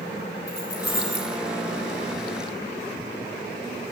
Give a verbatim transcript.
(no speech)